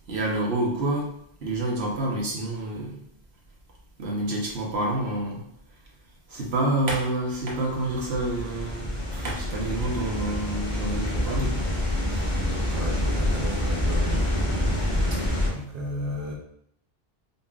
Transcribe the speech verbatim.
Et à l'euro ou quoi, les gens ils en parlent, mais sinon, euh, bah, médiatiquement parlant, euh, c'est pas, euh, c'est pas, comment dire ça, euh, c'est pas des mots dont on va parler.